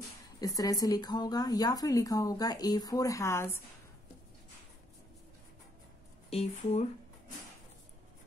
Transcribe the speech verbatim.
इस तरह से लिखा होगा, या फिर लिखा होगा ए फोर हैज ए फोर